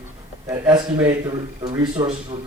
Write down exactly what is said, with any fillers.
that estimate the, the resources required